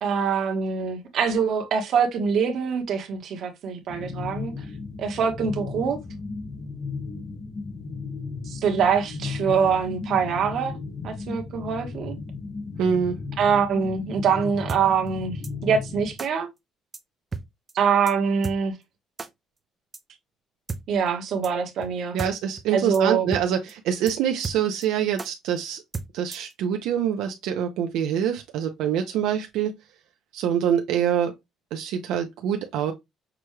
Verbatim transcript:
Ähm, also, Erfolg im Leben, definitiv hat's nicht beigetragen. Erfolg im Beruf vielleicht für 'n paar Jahre hat's mir geholfen. Mhm. Ähm, und dann, ähm, jetzt nicht mehr. Ähm ja, so war das bei mir. Ja, es ist interessant, Also ne? Also, es ist nicht so sehr jetzt das das Studium, was dir irgendwie hilft, also bei mir zum Beispiel, sondern eher, es sieht halt gut au